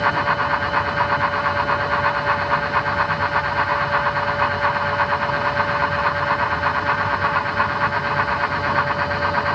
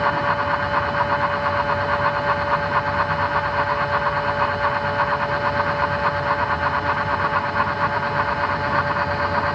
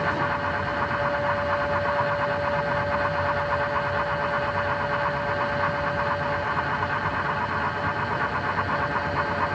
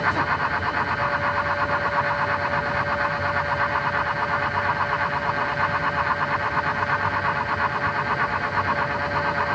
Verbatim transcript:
(no speech)